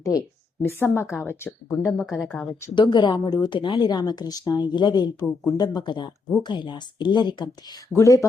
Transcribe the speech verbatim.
అంటే మిస్సమ్మ కావచ్చు, గుండమ్మ కథ కావచ్చు, దొంగ రాముడు, తెనాలి రామకృష్ణ, ఇలవేల్పు, గుండమ్మ కథ, భూ కైలాస్, ఇల్లరికం, గుళే